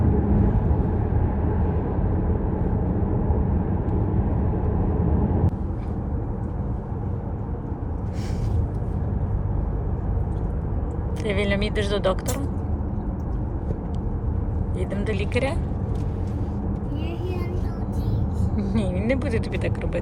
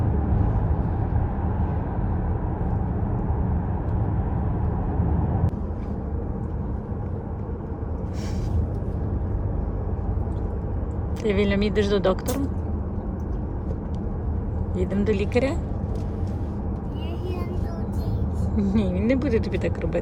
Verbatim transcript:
Ти, Вільям, їдеш до доктора? Їдемо до лікаря? Ні, він не буде тобі так робити.